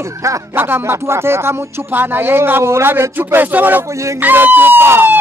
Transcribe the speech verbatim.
bagamba tuwateeka mu ccupa naye nga bw'olaba eccupa esobola okuyingira ccupa.